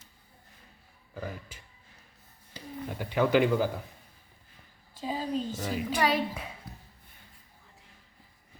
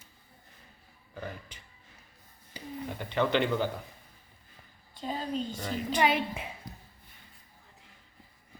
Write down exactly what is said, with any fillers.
Right. आता ठेवताना बघ आता. राईट.